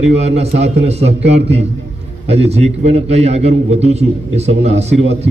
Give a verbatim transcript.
પરિવારના સાથ અને સહકારથી આજે જે પણ કંઈ આગળ હું વધુ છું એ સૌના આશીર્વાદથી